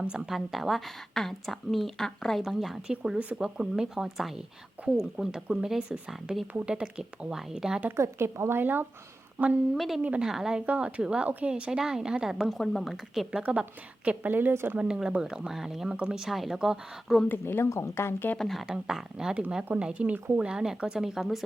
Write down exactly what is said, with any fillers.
ความสัมพันธ์แต่ว่าอาจจะมีอะไรบางอย่างที่คุณรู้สึกว่าคุณไม่พอใจคู่ของคุณแต่คุณไม่ได้สื่อสารไม่ได้พูดได้แต่เก็บเอาไว้นะคะถ้าเกิดเก็บเอาไว้แล้วมันไม่ได้มีปัญหาอะไรก็ถือว่าโอเคใช้ได้นะคะแต่บางคนแบบเหมือนกับเก็บแล้วก็แบบเก็บไปเรื่อยๆจนวันนึงระเบิดออกมาอะไรเงี้ยมันก็ไม่ใช่แล้วก็รวมถึงในเรื่องของการแก้ปัญหาต่างๆนะคะถึงแม้คนไหนที่มีคู่แล้วเนี่ยก็จะมีความรู้สึก